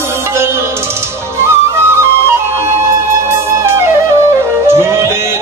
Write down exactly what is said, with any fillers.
(no speech)